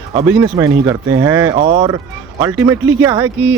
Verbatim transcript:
Businessman ही करते हैं। और अल्टीमेटली क्या है कि